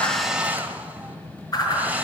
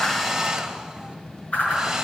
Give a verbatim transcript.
(no speech)